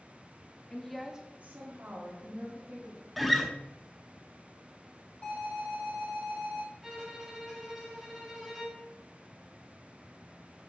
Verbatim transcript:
And yet, somehow, I could never think of it.